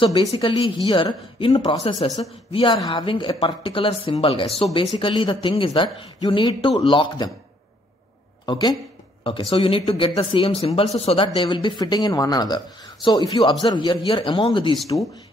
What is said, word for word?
So basically here in processes, we are having a particular symbol, guys. So basically the thing is that you need to lock them. Okay. Okay. So you need to get the same symbols so that they will be fitting in one another. So if you observe here, here among these two,